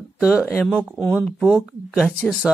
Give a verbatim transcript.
तो एमुक ओंद पोक गछि